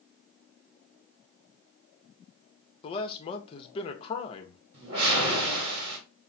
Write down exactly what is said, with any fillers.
The last month has been a crime.